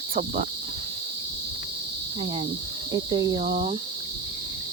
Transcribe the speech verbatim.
Soba. Ayan. Ito yung